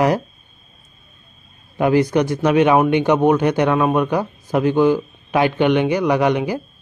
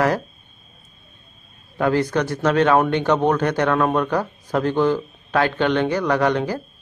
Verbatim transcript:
है। तो अभी इसका जितना भी राउंडिंग का बोल्ट है तेरह नंबर का सभी को टाइट कर लेंगे, लगा लेंगे।